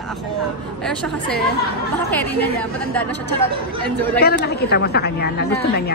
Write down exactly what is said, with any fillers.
Ako, kaya siya kasi, makakarry na niya, matanda na siya, charot, and so, like, pero nakikita mo sa kanya na gusto na niya.